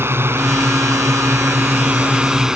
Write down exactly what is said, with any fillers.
(no speech)